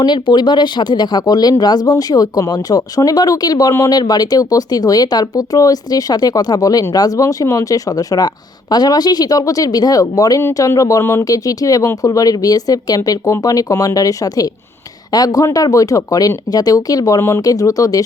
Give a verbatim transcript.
বর্মনের পরিবারের সাথে দেখা করলেন রাজবংশী ঐক্যমঞ্চ। শনিবার উকিল বর্মনের বাড়িতে উপস্থিত হয়ে তার পুত্র ও স্ত্রীর সাথে কথা বলেন রাজবংশী মঞ্চের সদস্যরা। পাশাপাশি শীতলকুচির বিধায়ক বরেনচন্দ্র বর্মনকে চিঠি এবং ফুলবাড়ির বিএসএফ ক্যাম্পের কোম্পানি কমান্ডারের সাথে এক ঘন্টার বৈঠক করেন, যাতে উকিল বর্মনকে দ্রুত দেশ